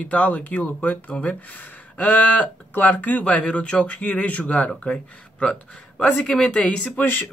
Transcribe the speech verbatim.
e tal, aquilo, coisa, estão a ver? Uh, claro que vai haver outros jogos que irei jogar, ok? Pronto. Basicamente é isso. E depois